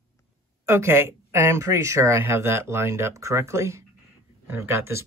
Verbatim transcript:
Okay, I'm pretty sure I have that lined up correctly. And I've got this